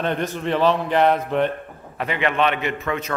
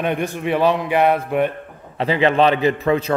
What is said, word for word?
I know this will be a long one, guys, but I think we got a lot of good pro charts.